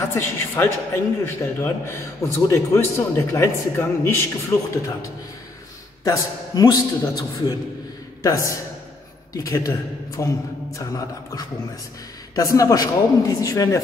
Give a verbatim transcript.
tatsächlich falsch eingestellt worden und so der größte und der kleinste Gang nicht gefluchtet hat. Das musste dazu führen, dass die Kette vom Zahnrad abgesprungen ist. Das sind aber Schrauben, die sich während der